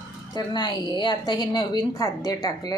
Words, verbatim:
तर नाही आहे. आता हे नवीन खाद्य टाकलं